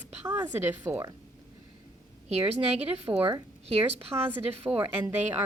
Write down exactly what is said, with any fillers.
positive four. Here's negative four, here's positive four, and they are